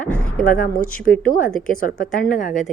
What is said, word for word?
ಇವಾಗ ಮುಚ್ಚಿಬಿಟ್ಟು ಅದಕ್ಕೆ ಸ್ವಲ್ಪ ತಣ್ಣಗಾಗೋದಕ್ಕೆ